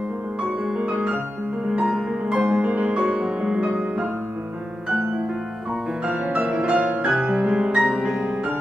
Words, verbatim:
(no speech)